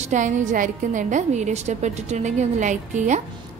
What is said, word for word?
ഇഷ്ടമായെന്ന് വിചാരിക്കുന്നുണ്ട്. വീഡിയോ ഇഷ്ടപ്പെട്ടിട്ടുണ്ടെങ്കിൽ ഒന്ന് ലൈക്ക് ചെയ്യുക.